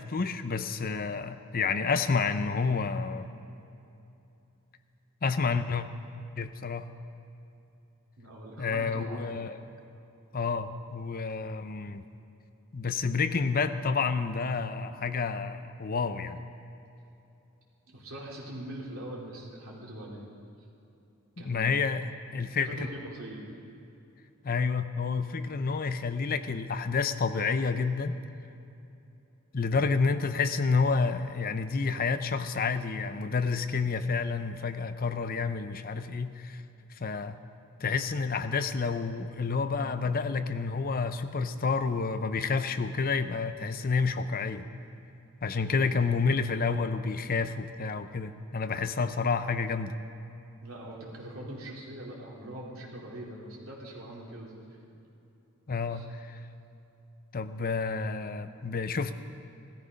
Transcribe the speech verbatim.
شفتوش بس آه، يعني اسمع ان هو اسمع ان هو بصراحه. آه و اه و بس بريكنج باد طبعا ده حاجه واو يعني. وبصراحة حسيته ممل في الأول بس حبيته بعدين. ما كان هي خد الفكره. الدنيا بطيء. ايوه، هو الفكره ان هو يخلي لك الاحداث طبيعيه جدا، لدرجه ان انت تحس ان هو يعني دي حياه شخص عادي، يعني مدرس كيمياء فعلا فجاه قرر يعمل مش عارف ايه. فتحس ان الاحداث لو اللي هو بقى بدأ لك ان هو سوبر ستار وما بيخافش وكده، يبقى تحس ان هي مش واقعيه. عشان كده كان ممل في الاول وبيخاف وبتاع وكده. انا بحسها بصراحه حاجه جامده. لا هو تقدم الشخصية لا عملوها بشكل رهيب، أنا ما صدقتش هو عمل كده إزاي. اه. طب آه، ب- شفت